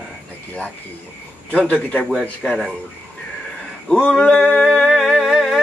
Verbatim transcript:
laki-laki. Contoh kita buat sekarang. Ule